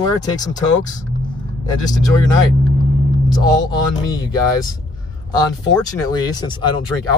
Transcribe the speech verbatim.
take some tokes, and just enjoy your night. It's all on me, you guys. Unfortunately, since I don't drink alcohol,